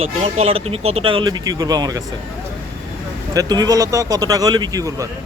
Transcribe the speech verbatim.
তোমার কলাটা তুমি কত টাকা হলে বিক্রি করবে আমার কাছে? তুমি বলো তো কত টাকা হলে বিক্রি করবা?